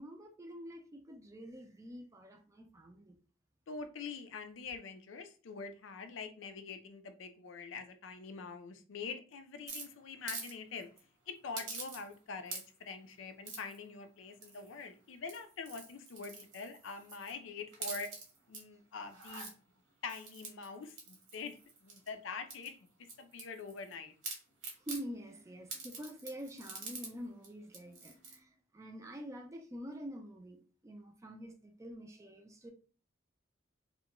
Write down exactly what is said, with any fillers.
remember feeling like he could really be part of my family. Totally, and the adventures Stuart had, like navigating the big world as a tiny mouse, made everything so imaginative. It taught you about courage, friendship, and finding your place in the world. Even after watching Stuart Little, uh, my hate for mm, uh, these tiny mouse did that that hate disappeared overnight. Yes, yes, because they are charming in the movies later. And I love the humor in the movie, you know, from his little mishaps to